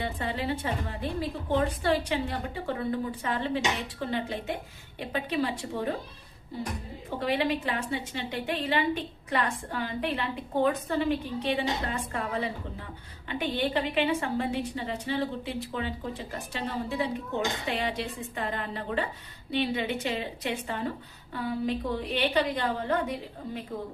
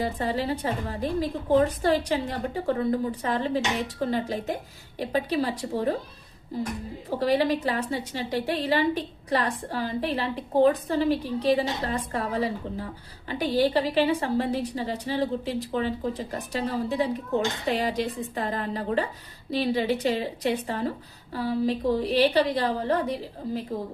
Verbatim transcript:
సార్లైనా చదవాలి. మీకు కోర్స్తో ఇచ్చాను కాబట్టి ఒక రెండు మూడు సార్లు మీరు నేర్చుకున్నట్లయితే ఎప్పటికీ మర్చిపోరు. ఒకవేళ మీ క్లాస్ నచ్చినట్టయితే ఇలాంటి క్లాస్ అంటే ఇలాంటి కోర్స్తోనే మీకు ఇంకేదైనా క్లాస్ కావాలనుకున్నా, అంటే ఏ కవికైనా సంబంధించిన రచనలు గుర్తించుకోవడానికి కొంచెం కష్టంగా ఉంది, దానికి కోర్స్ తయారు చేసి ఇస్తారా అన్న కూడా నేను రెడీ చే చేస్తాను. మీకు ఏ కవి కావాలో అది మీకు